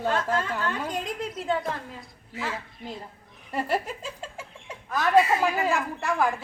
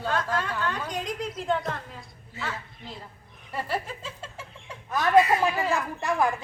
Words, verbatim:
ਲਾਤਾ ਕੰਮ ਕਿਹੜੀ ਬੀਬੀ ਦਾ ਕੰਮ ਆ ਮੇਰਾ ਮੇਰਾ ਆ ਵੇਖੋ ਮਟਰ ਦਾ ਬੂਟਾ ਵੜ